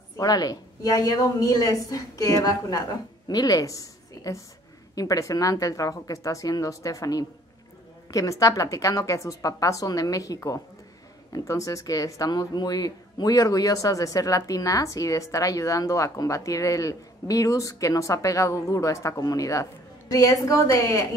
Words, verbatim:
Sí. Órale. Ya llevo miles que he vacunado. ¿Miles? Sí. Es impresionante el trabajo que está haciendo Stephanie. Que me está platicando que sus papás son de México. Entonces que estamos muy, muy orgullosas de ser latinas y de estar ayudando a combatir el virus que nos ha pegado duro a esta comunidad. Riesgo de